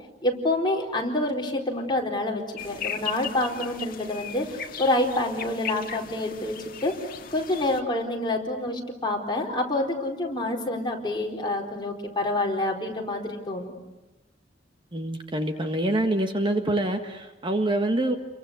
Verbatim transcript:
எப்பவுமே அந்த ஒரு விஷயத்த மட்டும் அதனால வச்சுக்குவேன். ரொம்ப நாள் பார்க்கணும்னு இருக்கிறத வந்து ஒரு ஐபேட்லயோ இல்ல லேப்டாப்லயோ எடுத்து வச்சுக்கிட்டு, கொஞ்ச நேரம் குழந்தைங்கள தூங்க வச்சுட்டு பார்ப்பேன். அப்போ வந்து கொஞ்சம் மனசு வந்து அப்படியே அ கொஞ்சம் ஓகே பரவால்ல அப்படின்ற மாதிரி தோணும். ம். கண்டிப்பாங்க. ஏன்னா நீங்க சொன்னது போல, அவங்க வந்து